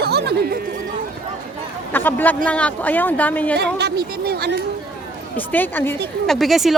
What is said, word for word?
Oo, naguguto na. Naka-vlog na nga ako. Ayaw, ang dami niya. Gamitin mo yung ano mo. Steak? Steak mo. Nagbigay si